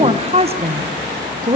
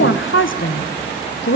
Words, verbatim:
husband